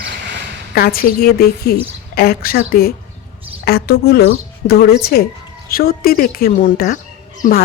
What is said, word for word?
কাছে গিয়ে দেখি একসাথে এতগুলো ধরেছে। সত্যি দেখে মনটা